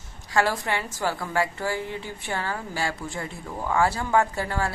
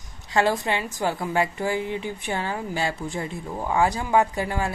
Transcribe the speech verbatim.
Hello friends, welcome back to our YouTube channel. मैं पूजा ढिलो। आज हम बात करने वाले